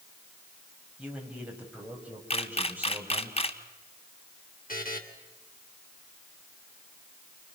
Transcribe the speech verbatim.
You indeed of the parochial clergy were so abundant.